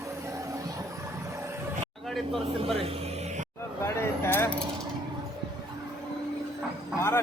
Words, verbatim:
ಗಾಡಿ ತೋರಿಸ್ತೀನಿ ಬರ್ರಿ. ಗಾಡಿ ಐತೆ ಮಹಾರಾಷ್ಟ್ರ